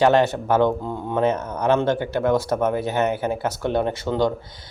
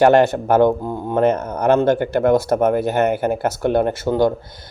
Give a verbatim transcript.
চালায় ভালো মানে আরামদায়ক একটা ব্যবস্থা পাবে যে হ্যাঁ এখানে কাজ করলে অনেক সুন্দর